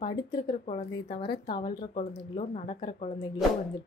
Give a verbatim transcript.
படுத்திருக்கிற குழந்தைய தவிர தவழ்கிற குழந்தைங்களோ நடக்கிற குழந்தைங்களோ வந்துட்டு